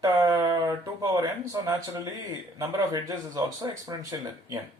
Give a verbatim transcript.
uh, two power n, so naturally number of edges is also exponential n.